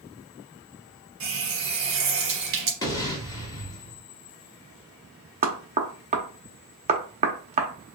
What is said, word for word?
(no speech)